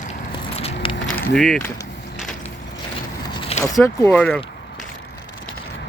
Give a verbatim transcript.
Дивіться. Оце колір.